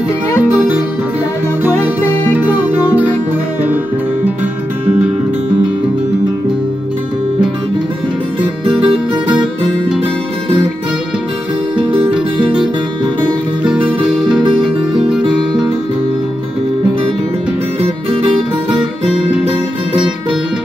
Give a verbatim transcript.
hasta la muerte como recuerdo.